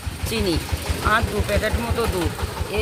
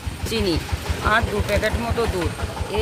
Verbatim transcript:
চিনি আর দু প্যাকেট মতো দুধ।